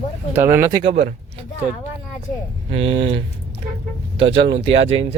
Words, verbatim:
તને નથી ખબર તો હમ તો ચાલ હું ત્યાં જઈને